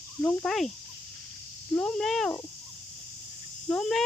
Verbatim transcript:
ลงไปล้มแล้วล้มแล้ว